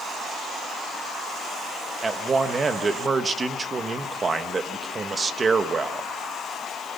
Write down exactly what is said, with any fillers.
At one end, it merged into an incline that became a stairwell.